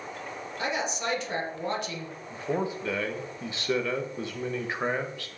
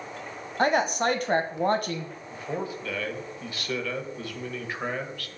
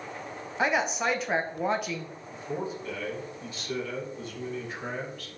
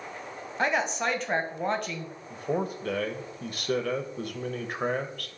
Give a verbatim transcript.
I got sidetracked watching. The fourth day he set up as many traps